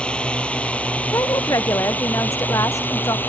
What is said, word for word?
"Why not regular?" he announced at last, and dropped